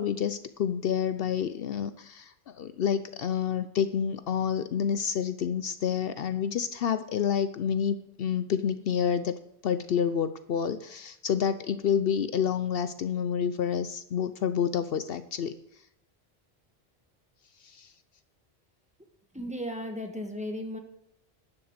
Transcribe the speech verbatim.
We just cook there by uh, like uh, taking all the necessary things there, and we just have a like mini um, picnic near that particular waterfall, so that it will be a long lasting memory for us, both for both of us actually. Yeah, that is very much